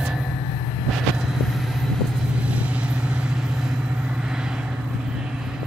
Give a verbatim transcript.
(no speech)